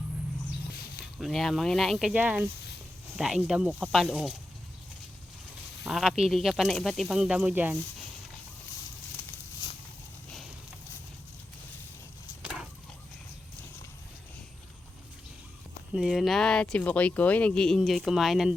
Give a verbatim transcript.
Ayan, manginain ka dyan. Daing damo kapal, oh. Makakapili ka pa na iba't ibang damo dyan. Ayun na, si Bukoy Koy nag-i-enjoy kumain ng